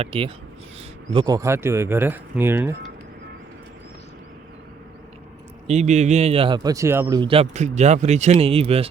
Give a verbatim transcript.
બાકી ભૂકો ખાતી હોય ઘરે નીરને એ બે વેચાશે પછી આપણું જાફરી જાફરી છે ને એ ભેંસ